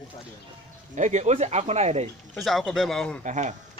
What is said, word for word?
Okay, what's it? I can I day. What's our Cobema? Uh huh.